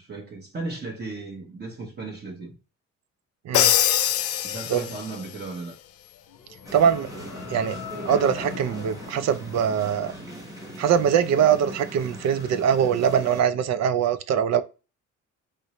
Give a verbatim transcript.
مش فاكر سبانيش لاتيه، ده اسمه سبانيش لاتيه. مم. مش عارف سمعت عنه قبل كده ولا لا. طبعا يعني اقدر اتحكم بحسب آه، حسب مزاجي بقى، اقدر اتحكم في نسبة القهوة واللبن لو انا عايز مثلا قهوة اكتر او لبن.